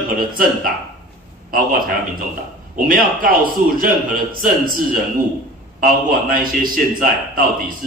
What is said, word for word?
任何的政党，包括台湾民众党，我们要告诉任何的政治人物，包括那一些现在到底是